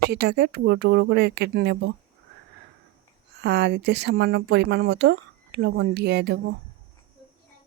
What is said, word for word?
সেটাকে টুকরো টুকরো করে কেটে নেব। আর এতে সামান্য পরিমাণ মতো লবণ দিয়ে দেব।